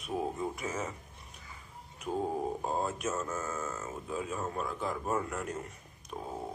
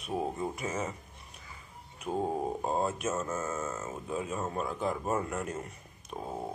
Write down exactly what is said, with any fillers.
सो के उठे हैं तो आज जाना उधर जहाँ हमारा घर बनना नहीं। तो